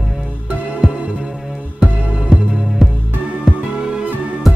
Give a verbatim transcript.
(no speech)